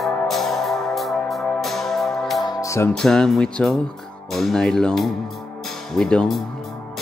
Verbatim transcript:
Sometimes we talk all night long, we don't